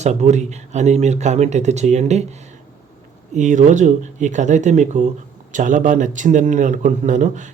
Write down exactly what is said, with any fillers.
సబూరి అని మీరు కామెంట్ అయితే చేయండి. ఈరోజు ఈ కథ అయితే మీకు చాలా బాగా నచ్చిందని నేను అనుకుంటున్నాను.